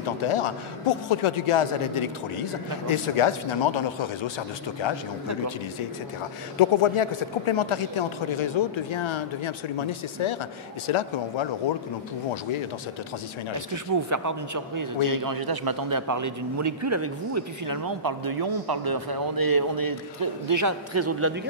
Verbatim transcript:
dentaire pour produire du gaz à l'aide d'électrolyse. Et ce gaz, finalement, dans notre réseau, sert de stockage et on peut l'utiliser, et cetera. Donc on voit bien que cette complémentarité entre les réseaux devient, devient absolument nécessaire et c'est là qu'on voit le rôle que nous pouvons jouer dans cette transition énergétique. Est-ce que je peux vous faire part d'une surprise? Oui. Thierry Grangetta, je m'attendais à parler d'une molécule avec vous et puis finalement on parle de ions, on parle de... Enfin, on est, on est très, déjà très au-delà du gaz.